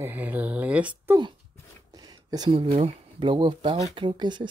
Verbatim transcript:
El esto. Ya se me olvidó. Blow of Bow, creo que es eso.